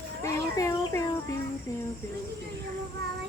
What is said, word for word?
Pew, pew, pew, pew, pew, pew.